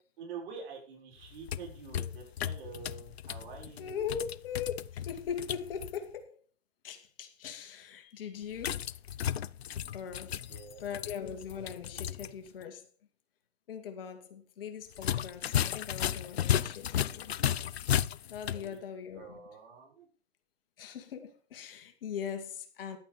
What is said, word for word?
In a way, I initiated you with this. Hello, how are you? Did you? Or probably I was the one that initiated you first. Think about it. Ladies come first. I think I was the one that initiated you. Not the other way around. Oh, Yes, and